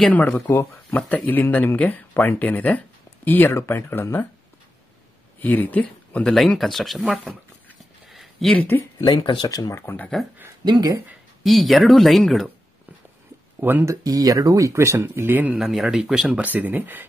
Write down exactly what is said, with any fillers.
ಏನ್ ಮಾಡಬೇಕು, ಮತ್ತೆ ಇಲ್ಲಿಂದ ನಿಮಗೆ ಪಾಯಿಂಟ್ ಏನಿದೆ ಈ ಎರಡು ಪಾಯಿಂಟ್ಗಳನ್ನ ಈ ರೀತಿ ಒಂದು ಲೈನ್ ಕನ್ಸ್ಟ್ರಕ್ಷನ್ ಮಾಡ್ಕೊಬೇಕು. ಈ ರೀತಿ ಲೈನ್ ಕನ್ಸ್ಟ್ರಕ್ಷನ್ ಮಾಡ್ಕೊಂಡಾಗ ನಿಮ್ಗೆ ಈ ಎರಡು ಲೈನ್ಗಳು ಒಂದು ಈ ಎರಡು ಈಕ್ವೇಶನ್ ಇಲ್ಲಿ ಏನ್ ನಾನು ಎರಡು ಈಕ್ವೇಶನ್ ಬರ್ಸಿದ್ದೀನಿ,